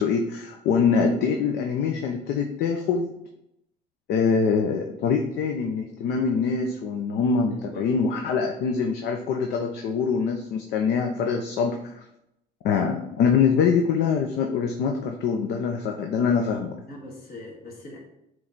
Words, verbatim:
إيه، وإن قد إيه الأنيميشن ابتدت تاخد آآ طريق تاني من اهتمام الناس، وإن هم متابعين وحلقة تنزل مش عارف كل تلات شهور والناس مستنياها بفارغ الصبر. آآ أنا بالنسبة لي دي كلّها رسو رسومات كرتون، ده اللي أنا فا ده اللي أنا فاهمه يعني. لأ بس بس لأ